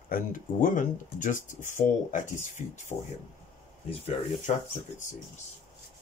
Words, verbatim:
And women just fall at his feet for him. He's very attractive, it seems.